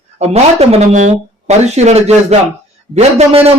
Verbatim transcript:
ఆ మాట మనము పరిశీలన చేద్దాం. వ్యర్థమైన